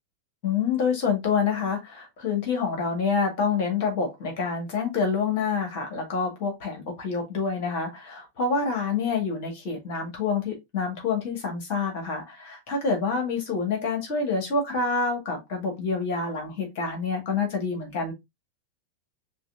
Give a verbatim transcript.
อืมโดยส่วนตัวนะคะพื้นที่ของเราเนี่ยต้องเน้นระบบในการแจ้งเตือนล่วงหน้าค่ะแล้วก็พวกแผนอพยพด้วยนะคะเพราะว่าร้านเนี่ยอยู่ในเขตน้ำท่วมที่น้ำท่วมที่ซ้ำซากอะค่ะถ้าเกิดว่ามีศูนย์ในการช่วยเหลือชั่วคราวกับระบบเยียวยาหลังเหตุการณ์เนี่ยก็น่าจะดีเหมือนกัน